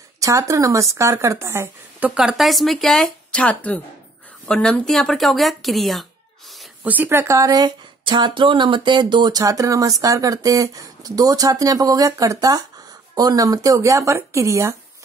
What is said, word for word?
छात्र नमस्कार करता है, तो करता इसमें क्या है? छात्र, और नमती यहाँ पर क्या हो गया? क्रिया। उसी प्रकार है छात्रों नमते, दो छात्र नमस्कार करते हैं, तो दो छात्र यहाँ पर हो गया कर्ता और नमते हो गया पर क्रिया।